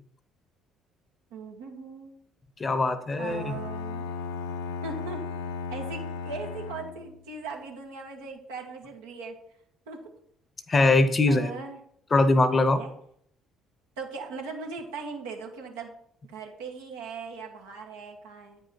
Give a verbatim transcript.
क्या बात है। ऐसी ऐसी कौन सी चीज आ गई दुनिया में जो एक पैर में चल रही है? है, एक चीज है। अ, थोड़ा दिमाग लगाओ। है। तो क्या मतलब, मुझे इतना हिंट दे दो कि मतलब घर पे ही है या बाहर है, कहाँ है?